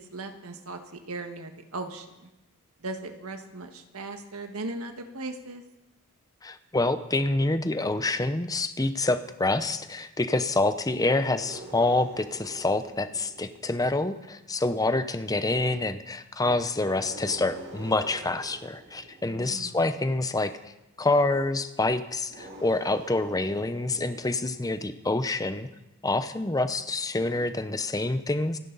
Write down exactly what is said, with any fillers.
is left in salty air near the ocean. Does it rust much faster than in other places? Well, being near the ocean speeds up rust because salty air has small bits of salt that stick to metal, so water can get in and cause the rust to start much faster. And this is why things like cars, bikes, or outdoor railings in places near the ocean often rust sooner than the same things